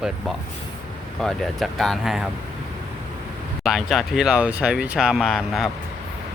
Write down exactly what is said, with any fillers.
เปิดเบาะก็เดี๋ยวจัดการให้ครับหลังจากที่เราใช้วิชามารนะครับ